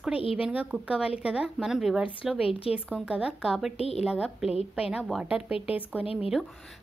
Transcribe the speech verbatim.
కూడా ఈవెన్గా కుక్ అవ్వాలి కదా, మనం రివర్స్లో వెయిట్ చేసుకోం కదా, కాబట్టి ఇలాగా ప్లేట్ పైన వాటర్ పెట్టేసుకొని మీరు